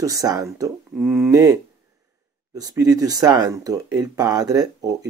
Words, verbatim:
Santo, né lo Spirito Santo e il Padre o